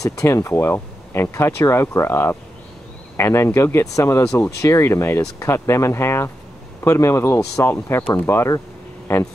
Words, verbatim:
of tin foil and cut your okra up, and then go get some of those little cherry tomatoes, cut them in half, put them in with a little salt and pepper and butter,